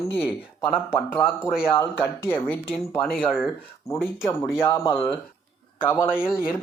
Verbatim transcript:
வங்கி பணப்பற்றாக்குறையால் கட்டிய வீட்டின் பணிகள் முடிக்க முடியாமல் கவலையில் இருப்ப